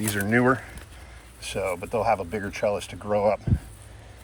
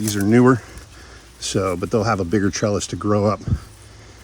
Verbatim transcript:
These are newer, so but they'll have a bigger trellis to grow up.